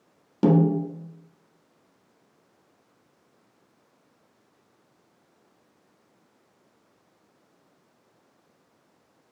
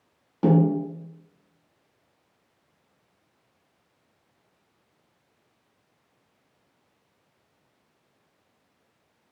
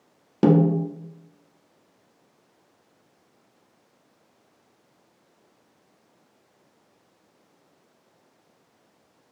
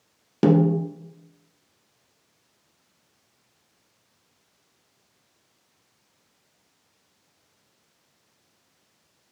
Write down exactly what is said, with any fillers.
(no speech)